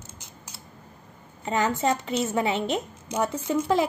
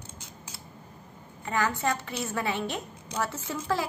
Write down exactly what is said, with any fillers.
आराम से आप क्रीज बनाएंगे। बहुत ही सिंपल